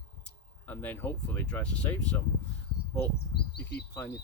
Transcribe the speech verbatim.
and then hopefully tries to save some, but you keep finding